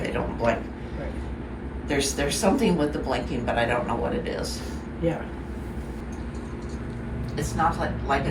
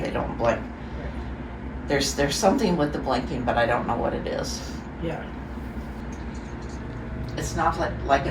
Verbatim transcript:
I don't blink. Right. There's there's something with the blinking, but I don't know what it is. Yeah. It's not like like